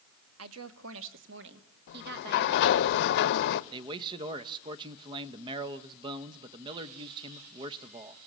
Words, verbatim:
I drove Cornish this morning. He got better. They wasted Oris, scorching flame the marrow of his bones, but the miller used him worst of all.